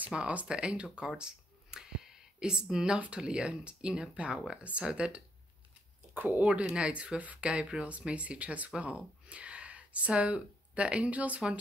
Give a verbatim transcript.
charisma as the angel cards is Naphtali and inner power. So that coordinates with Gabriel's message as well. So the angels want